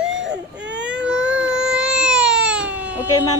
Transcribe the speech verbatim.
Okay, ma'am.